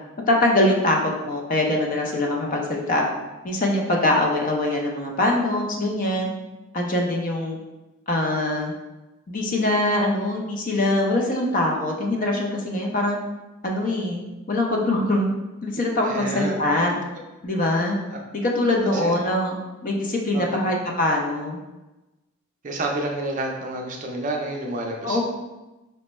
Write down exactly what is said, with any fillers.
Matatanggal yung takot mo kaya gano'n na lang sila makapagsalita at minsan yung pag-aaway-awayan ng mga fandoms, ganyan. Andiyan din yung, ah, 'di sila ano, hindi sila wala silang takot. Yung henerasyon kasi ngayon parang ano, eh, walang kontrol. Hindi sila takot Ayan, magsalita, 'di ba? 'Di katulad kasi noon na may disiplina pa oo, kahit papaano. sinasabi lang nila lahat ng mga gusto nila 'no, yung lumalabas Oo,